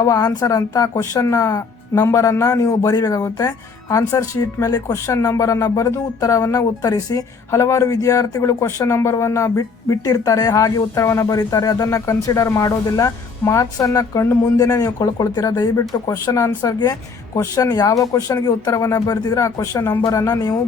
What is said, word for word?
ಯಾವ ಆನ್ಸರ್ ಅಂತ ಕ್ವಶನ್ನ ನಂಬರನ್ನು ನೀವು ಬರೀಬೇಕಾಗುತ್ತೆ. ಆನ್ಸರ್ ಶೀಟ್ ಮೇಲೆ ಕ್ವಶನ್ ನಂಬರನ್ನು ಬರೆದು ಉತ್ತರವನ್ನು ಉತ್ತರಿಸಿ. ಹಲವಾರು ವಿದ್ಯಾರ್ಥಿಗಳು ಕ್ವಶನ್ ನಂಬರನ್ನು ಬಿಟ್ ಬಿಟ್ಟಿರ್ತಾರೆ ಹಾಗೆ ಉತ್ತರವನ್ನು ಬರೀತಾರೆ. ಅದನ್ನು ಕನ್ಸಿಡರ್ ಮಾಡೋದಿಲ್ಲ. ಮಾರ್ಕ್ಸನ್ನು ಕಣ್ಣು ಮುಂದೆನೇ ನೀವು ಕಳ್ಕೊಳ್ತೀರ. ದಯವಿಟ್ಟು ಕ್ವಶನ್ ಆನ್ಸರ್ಗೆ ಕ್ವಶನ್ ಯಾವ ಕ್ವಶನ್ಗೆ ಉತ್ತರವನ್ನು ಬರೆದಿದ್ರೆ ಆ ಕ್ವಶನ್ ನಂಬರನ್ನು ನೀವು